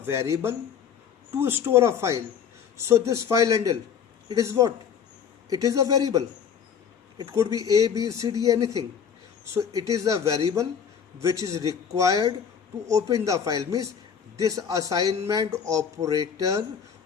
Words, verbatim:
variable to store a file. So this file handle, it is what? It is a variable. It could be A, B, C, D, anything. So it is a variable which is required to open the file. Means this assignment operator